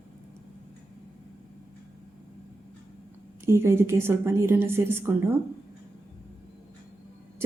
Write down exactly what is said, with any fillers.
ಈಗ ಇದಕ್ಕೆ ಸ್ವಲ್ಪ ನೀರನ್ನು ಸೇರಿಸ್ಕೊಂಡು